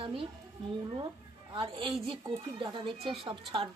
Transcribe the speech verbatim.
আমি মূলো আর এই যে কপির ডাঁটা দেখছেন সব ছাড়